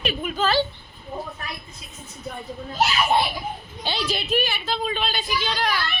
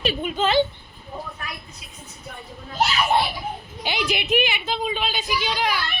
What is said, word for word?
ভুল বল ও তাই তো শিখছি জয় জগন্নাথ এই জেঠি একদম উল্টো পাল্টা শিখিও না